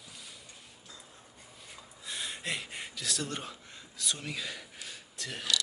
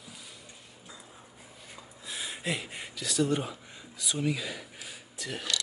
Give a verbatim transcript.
Hey, just a little swimming to